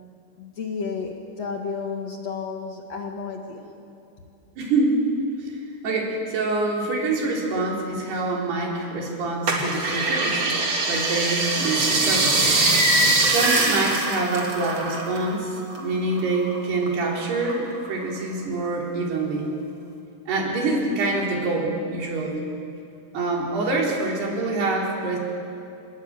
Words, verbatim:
D A W dolls. I have no idea. Okay, so frequency response is how a mic responds to triggers, like bass and stuff. Some mics have a flat response, meaning they can capture frequencies more evenly. And this is kind of the goal, usually. Um, others, for example, have